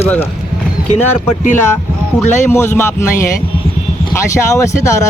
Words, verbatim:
बघा किनारपट्टीला कुठलाही मोजमाप नाही आहे, अशा अवस्थेत हा